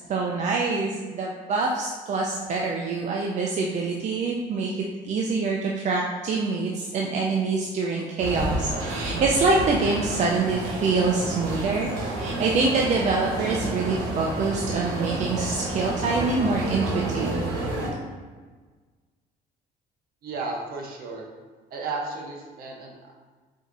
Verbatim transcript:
So nice. The buffs plus better U I visibility make it easier to track teammates and enemies during chaos. It's like the game suddenly feels smoother. I think the developers really focused on making skill timing more intuitive. Yeah, for sure. I actually spent an